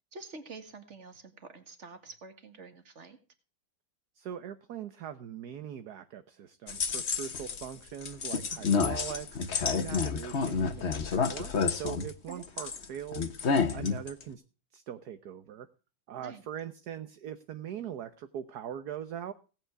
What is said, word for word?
just in case something else important stops working during a flight? So airplanes have many backup systems for crucial functions like Nice. hydraulics, Okay, now I'm writing navigation, that down. and So that's the support. first So one. if one part And fails, then, another can s- still take over. Uh, Right. for instance, if the main electrical power goes out,